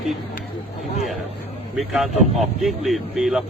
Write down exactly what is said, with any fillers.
ที่ที่นี่มีการส่งออกจิ้งหรีดปีละ